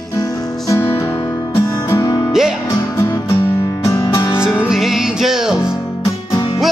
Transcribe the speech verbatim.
Yeah. Soon the angels